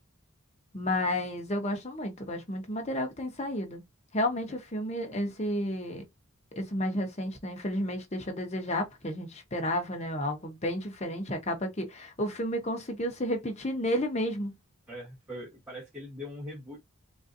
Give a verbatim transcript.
Mas eu gosto muito, eu gosto muito do material que tem saído. Realmente o filme, esse, esse mais recente, né? Infelizmente deixou a desejar, porque a gente esperava, né? Algo bem diferente. Acaba que o filme conseguiu se repetir nele mesmo. É, foi- parece que ele deu um reboot